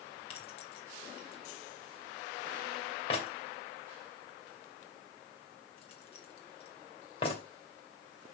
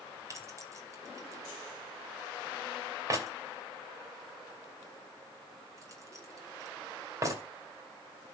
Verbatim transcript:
(no speech)